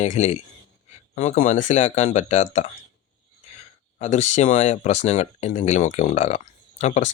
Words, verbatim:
മേഖലയിൽ നമുക്ക് മനസ്സിലാക്കാൻ പറ്റാത്ത അദൃശ്യമായ പ്രശ്നങ്ങൾ എന്തെങ്കിലുമൊക്കെ ഉണ്ടാകാം. ആ പ്രശ്നം